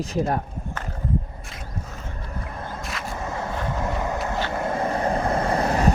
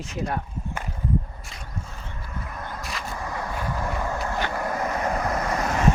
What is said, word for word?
সেরা